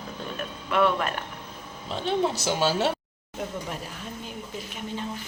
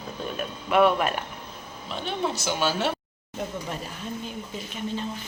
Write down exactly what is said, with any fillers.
Tutulog. Bababa lang. Malamang sa malam. Bababa lang. May bibili kami ng